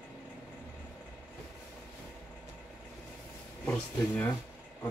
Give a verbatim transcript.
prstenie.